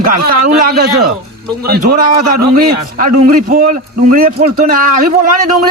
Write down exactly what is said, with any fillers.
ગાલતા સારું લાગે છે જોર આવે તો ડુંગળી આ ડુંગળી પોલ ડુંગળી પોલ તો ને આવી બોલવાની ડુંગળી